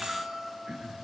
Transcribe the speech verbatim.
(no speech)